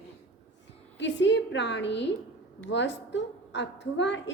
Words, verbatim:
किसी प्राणी, वस्तु अथवा